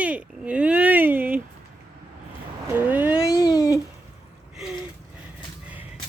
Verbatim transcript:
เอ้ยเอ้ย